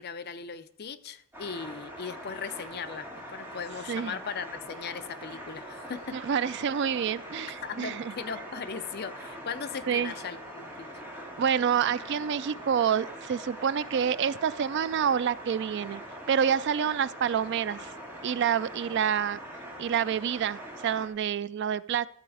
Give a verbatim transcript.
ir a ver a Lilo y Stitch y, y después reseñarla. Después nos podemos sí. llamar para reseñar esa película. Me parece muy bien. A ver qué nos pareció. ¿Cuándo se estrena sí. ya Lilo y Stitch? Bueno, aquí en México se supone que esta semana o la que viene, pero ya salieron las palomeras y la y la y la bebida, o sea, donde lo de plat,